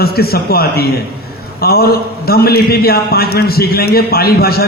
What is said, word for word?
संस्कृत सबको आती है और धम्म लिपि भी आप पाँच मिनट सीख लेंगे। पाली भाषा